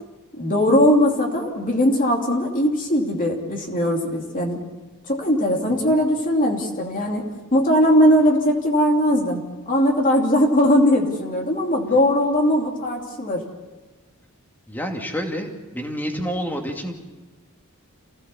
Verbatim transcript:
Doğru olmasa da bilinçaltında iyi bir şey gibi düşünüyoruz biz. Yani çok enteresan. Hiç öyle düşünmemiştim. Yani muhtemelen ben öyle bir tepki vermezdim. Aa ne kadar güzel falan diye düşünürdüm ama doğru olan o mu tartışılır. Yani şöyle benim niyetim o olmadığı için